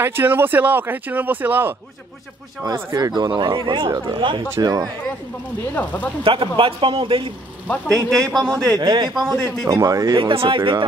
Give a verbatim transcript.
Carretilhando você lá, ó. Carretilhando você lá, ó. Puxa, puxa, puxa. Olha a esquerdona lá, rapaziada. Carretilhando lá. Taca, bate pra mão dele. Tentei pra mão dele, tentei pra mão dele. Calma aí, vamos ver se eu pegar.